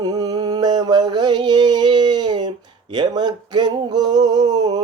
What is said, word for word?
வகையே எமக்கெங்கோ